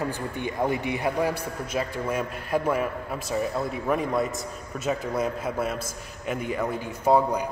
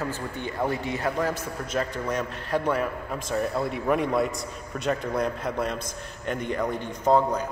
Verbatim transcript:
Comes with the L E D headlamps, the projector lamp headlamp, I'm sorry, L E D running lights, projector lamp headlamps, and the L E D fog lamp.